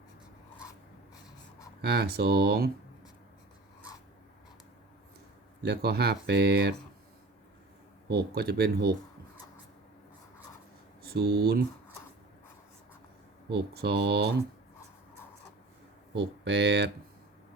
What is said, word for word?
ห้าสองแล้วก็ห้าแปดหกก็จะเป็นหกศูนย์หกสองหกแปด